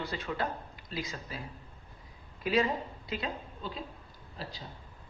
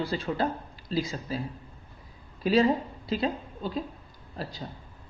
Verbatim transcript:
उससे छोटा लिख सकते हैं। क्लियर है? ठीक है, ओके। अच्छा।